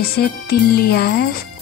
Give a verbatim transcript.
Ese Tilias